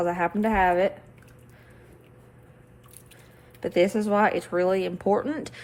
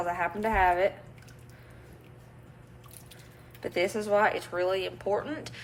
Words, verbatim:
I happen to have it. But this is why it's really important